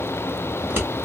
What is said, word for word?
(no speech)